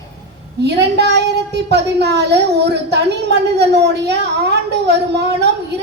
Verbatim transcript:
இரண்டாயிரத்தி பதினாலு ஒரு தனி மனிதனுடைய ஆண்டு வருமானம்